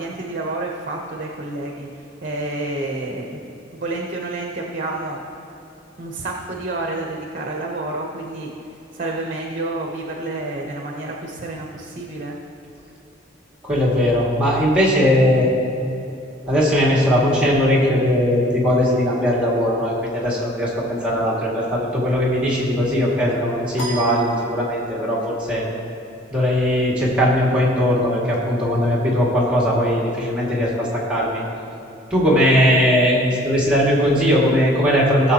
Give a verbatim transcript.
L'ambiente di lavoro è fatto dai colleghi, e, volenti o nolenti abbiamo un sacco di ore da dedicare al lavoro, quindi sarebbe meglio viverle nella maniera più serena possibile. Quello è vero, ma invece adesso mi hai messo la pulcina all'orecchio di ipotesi di cambiare lavoro, no? E quindi adesso non riesco a pensare ad altro. In realtà tutto quello che mi dici dico sì, ok, sono consigli validi sicuramente, però forse dovrei cercarmi un po' intorno, perché appunto quando mi abituo a qualcosa poi difficilmente riesco a staccarmi. Tu come, se dovessi darmi un consiglio, come, come l'hai affrontato?